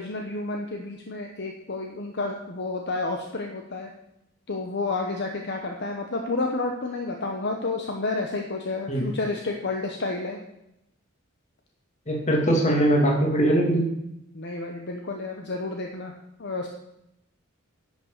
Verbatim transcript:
Original human के बीच में एक कोई उनका वो होता है, ऑफस्प्रिंग होता है, तो वो आगे जाके क्या करता है, मतलब पूरा प्लॉट तो नहीं बताऊंगा, तो समवेयर ऐसा ही कुछ है, फ्यूचरिस्टिक वर्ल्ड स्टाइल है। ये फिर तो सुनने में काफी बढ़िया लगी। नहीं भाई बिल्कुल यार, जरूर देखना।